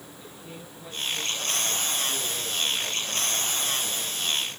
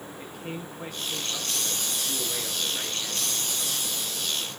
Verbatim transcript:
fifteen, twenty.